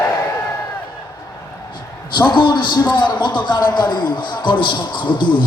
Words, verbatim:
সকল শিবার মতো কাড়াকাড়ি করে সকল দিয়ে